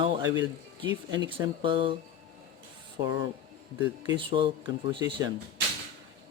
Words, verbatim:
Now I will give an example for the casual conversation.